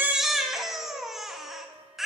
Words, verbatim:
(no speech)